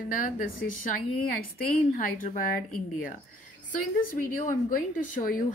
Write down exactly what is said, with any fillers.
This is Shiny. I stay in Hyderabad, India. So in this video I'm going to show you